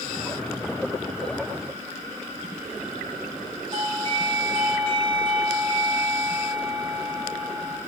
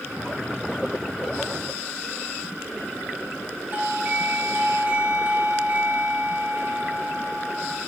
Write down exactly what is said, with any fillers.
(no speech)